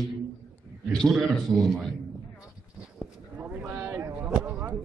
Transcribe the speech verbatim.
Is het erg voor mij?